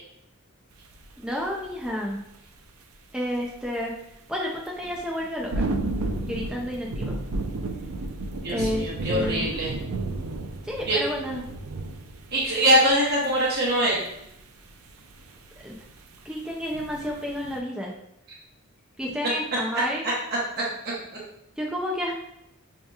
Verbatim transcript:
No, mija. Este... Bueno, el punto es que ella se volvió loca. Y ahorita ando inactiva. Dios mío, eh, qué horrible. Sí, y, pero bueno. ¿Y, y a todas estas cómo reaccionó él? Cristian es demasiado pego en la vida. Cristian es, ajá, yo como que...